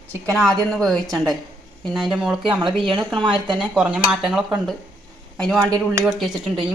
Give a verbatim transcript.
Chicken ആദ്യം ഒന്ന് വേവിച്ചണ്ടേ. പിന്നെ അതിൻ്റെ മുകളിൽ നമ്മൾ ബിരിയാണി വെക്കണ മാതിരി തന്നെ കുറഞ്ഞ മാറ്റങ്ങളൊക്കെ ഉണ്ട്. അതിന് വേണ്ടി ഒരു ഉള്ളി വെട്ടി വെച്ചിട്ടുണ്ട്.